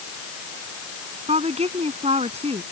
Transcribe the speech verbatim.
Father, give me a flower too.